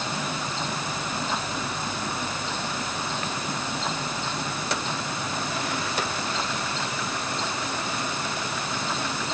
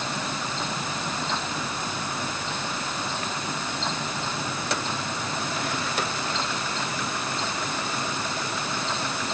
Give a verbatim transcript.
(no speech)